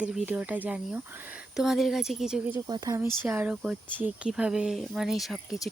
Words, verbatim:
রাতের ভিডিওটা জানিও। তোমাদের কাছে কিছু কিছু কথা আমি শেয়ারও করছি, কিভাবে মানে সব কিছু